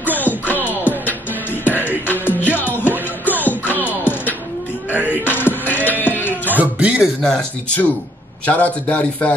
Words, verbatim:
gon' call? The A. Yo, who you gon' call? The A. The beat is nasty too. Shout out to Daddy Fat.